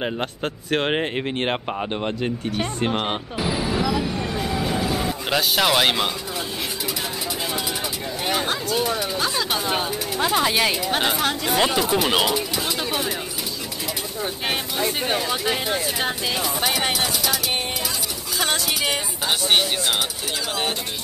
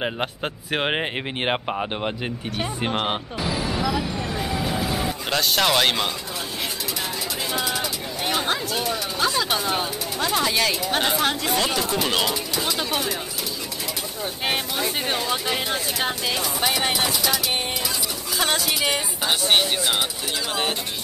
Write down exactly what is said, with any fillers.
la stazione e venire a Padova, gentilissima. Certo, certo. Rush hour今。何時？まだかな？まだ早い。まださんじ過ぎ。もっと混むの？もっと混むよ。えー、もうすぐお別れの時間です。バイバイの時間です。悲しいです。悲しい時間あっという間です。